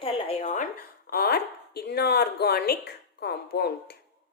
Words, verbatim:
metal ion or inorganic compound.